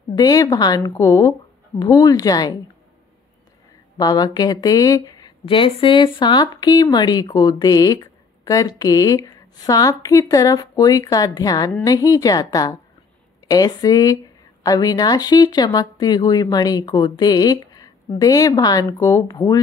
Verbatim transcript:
देह भान को भूल जाए। बाबा कहते, जैसे सांप की मणि को देख करके सांप की तरफ कोई का ध्यान नहीं जाता, ऐसे अविनाशी चमकती हुई मणि को देख देह भान को भूल